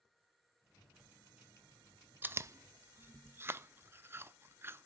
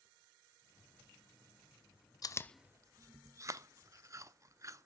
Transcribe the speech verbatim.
(no speech)